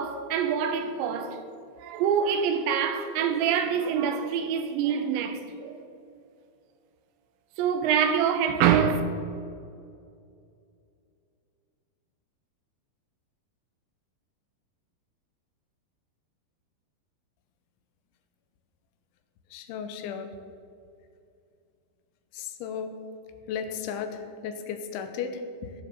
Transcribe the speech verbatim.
and what it caused, who it impacts, and where this industry is healed next. So grab your headphones. Sure, sure. So let's start. Let's get started.